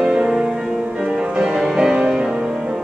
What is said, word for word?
(no speech)